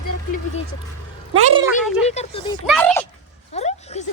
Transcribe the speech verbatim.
Clip घ्यायचं नाही रे, मी करतो. अरे कसं